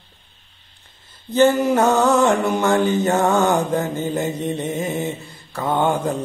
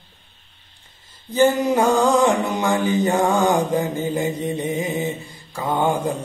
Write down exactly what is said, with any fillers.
என்னாலும் அழியாத நிலையிலே காதல்